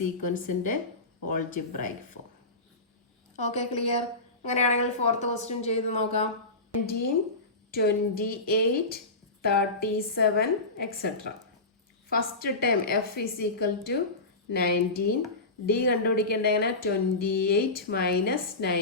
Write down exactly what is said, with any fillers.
സീക്വൻസിൻ്റെ algebraic form. Okay, clear? അങ്ങനെയാണെങ്കിൽ fourth question ചെയ്ത് നോക്കാം. Nineteen, twenty eight, thirty seven etcetera. First term F is equal to nineteen. D കണ്ടുപിടിക്കേണ്ട എങ്ങനെ? Twenty eight minus nine